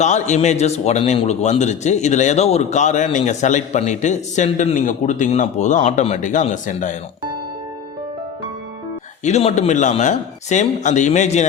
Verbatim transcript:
Car images உடனே உங்களுக்கு வந்துருச்சு. இதில் ஏதோ ஒரு காரை நீங்கள் செலக்ட் பண்ணிவிட்டு சென்டுன்னு நீங்கள் கொடுத்தீங்கன்னா போதும், ஆட்டோமேட்டிக்காக அங்கே சென்ட் ஆயிரும். இது மட்டும் இல்லாமல் சேம் அந்த இமேஜினை